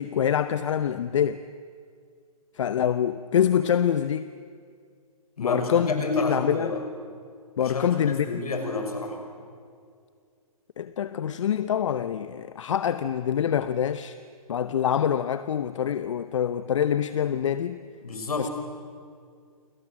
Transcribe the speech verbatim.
وهيلعب كاس عالم للانديه، فلو كسبوا الشامبيونز ليج ما بارقام بشجع ديمبلي انتر اللي عشان عاملها كده، مش بارقام عشان كاس ديمبلي. ديمبلي ياخدها بصراحه. انت كبرشلوني طبعا يعني حقك ان ديمبلي ما ياخدهاش بعد اللي عمله معاكم والطريق والط- والطريقه اللي مشي بيها من النادي، بس بالظبط.